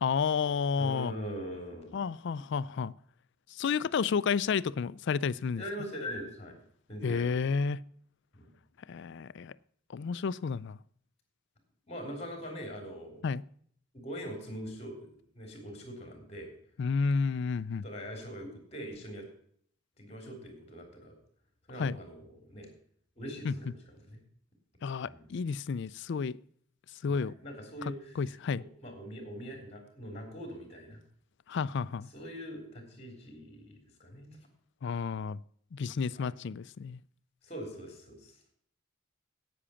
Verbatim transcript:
うああ、はあ、はあ、はあ、はあ。そういう方を紹介したりとかもされたりするんですか？やります、やります。はい。全然やります。へえ、へえ、いや面白そうだな。まあ、なかなかね、あの、はい。うご縁を紡ぐしょ、ね、しお仕事なんで、ーん、うん、うん。お互い相性が良くて、一緒にやっていきましょうっていうことになったら、それはもう、あはい。のね、嬉しいですね、こちうんうん。らもね。ああ、うん。いいですね。すごい、すごいはい。なんかそうかいう、っこいいです。はい。おまあ、お見、お見合いなの仲人みたいな、はあ、はあ、はそういう立ち位置ですかね。あ。ああ、ビジネスマッチングですね。そうです、そうです、そうです。